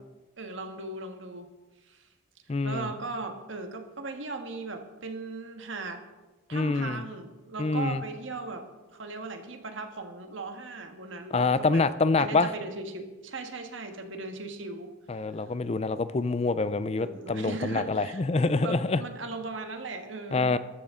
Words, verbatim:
เออลองดูลองดูอืมแล้วเราก็เออก็ก็ไปเที่ยวมีแบบเป็นหาดอืถ้ำมพังแล้วก็อืมไปเที่ยวแบบเขาเรียกว่าอะไรที่ประทับของรอห้าบนนั้นอ่าตำหนักตำหนักปะอันนี้จะไปเดินชิวๆใช่ใช่ใช่จะไปเดินชิวเออเราก็ไม่รู้นะเราก็พูดมั่วๆไปเหมือนกันเมื่อกี้ว่าตำหนงตำหนักอะไร ๆแบบมันอารมณ์ประมาณนั้นแหละเออ อ่า